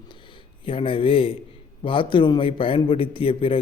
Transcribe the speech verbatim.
எனவே பாத்ரூமை பயன்படுத்திய பிறகு